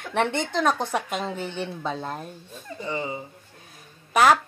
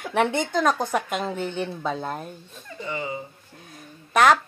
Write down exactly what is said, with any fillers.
Nandito na ko sa Kangrilin Balay. Oh. Tap